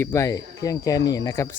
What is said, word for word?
คลิปไว้เพียงแค่นี้นะครับ